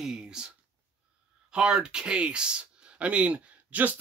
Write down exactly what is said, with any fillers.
Hard case. I mean, just